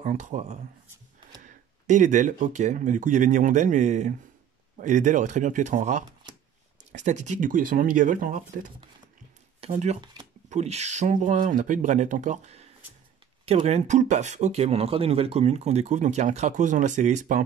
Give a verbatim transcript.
un trois. Et les Dell, ok. Mais du coup, il y avait une hirondelle, mais... Et les Dell auraient très bien pu être en rare. Statistique, du coup, il y a sûrement Megavolt en rare, peut-être. Gradure, Polichombre, on n'a pas eu de Branette encore. Cabriolène, Poulpaf, ok, bon, on a encore des nouvelles communes qu'on découvre. Donc il y a un Krakos dans la série, c'est pas un